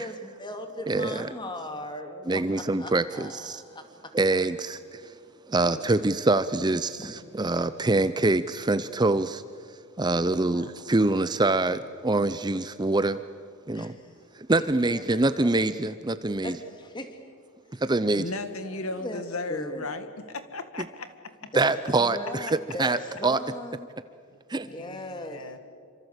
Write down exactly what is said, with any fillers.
Yeah. Make me some breakfast. Eggs, uh, turkey sausages, uh, pancakes, French toast, a uh, little fruit on the side, orange juice, water, you know. Nothing major, nothing major, nothing major. Nothing major. Nothing you don't deserve, right? That part, that part. Yeah.